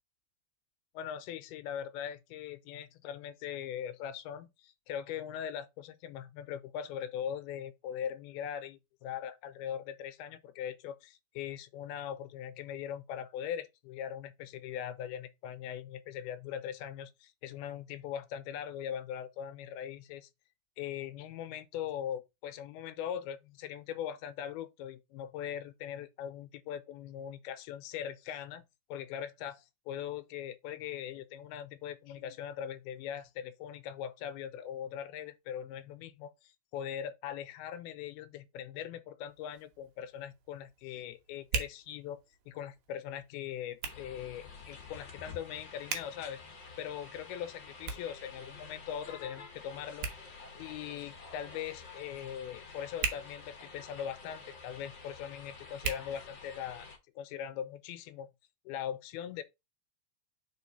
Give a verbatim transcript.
Bueno, sí, sí, la verdad es que tienes totalmente razón. Creo que una de las cosas que más me preocupa, sobre todo de poder migrar y durar alrededor de tres años, porque de hecho es una oportunidad que me dieron para poder estudiar una especialidad allá en España y mi especialidad dura tres años, es una- un tiempo bastante largo y abandonar todas mis raíces eh, en un momento, pues en un momento a otro, sería un tiempo bastante abrupto y no poder tener algún tipo de comunicación cercana, porque claro está puedo que, puede que yo tenga un tipo de comunicación a través de vías telefónicas, WhatsApp y otra, o otras redes, pero no es lo mismo poder alejarme de ellos, desprenderme por tanto año con personas con las que he crecido y con las personas que, eh, con las que tanto me he encariñado, ¿sabes? Pero creo que los sacrificios en algún momento a otro tenemos que tomarlos y tal vez eh, por eso también lo estoy pensando bastante, tal vez por eso también estoy considerando bastante la, estoy considerando muchísimo la opción de